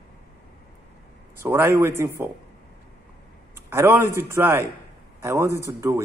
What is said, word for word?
So what are you waiting for? I don't want you to try. I want you to do it.